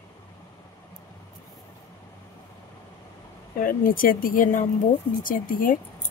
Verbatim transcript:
এবার নিচের দিকে নামবো, নিচের দিকে